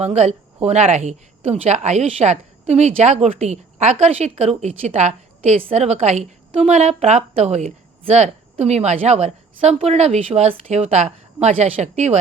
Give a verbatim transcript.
मंगल होणार आहे. तुमच्या आयुष्यात तुम्ही ज्या गोष्टी आकर्षित करू इच्छिता ते सर्व काही तुम्हाला प्राप्त होईल. जर तुम्ही माझ्यावर संपूर्ण विश्वास ठेवता, माझ्या शक्तीवर